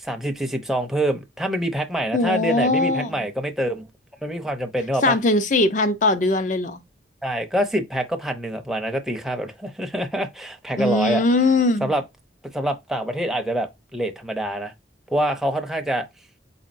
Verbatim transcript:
สามสิบสี่สิบซองเพิ่มถ้ามันมีแพ็คใหม่นะโถ้าเดือนไหนไม่มีแพ็คใหม่ก็ไม่เติมมันไม่มีความจำเป็นนึกออกปะสามถึงสี่พันต่อเดือนเลยเหรอใช่ก็สิบแพ็คก็พันหนึ่งอะประมาณนั้นก็ตีค่าแบบแพ็คอืละร้อยอะสำหรับมสำหรับต่างประเทศอาจจะแบบเรทธรรมดานะเพราะว่าเขาค่อนข้างจะ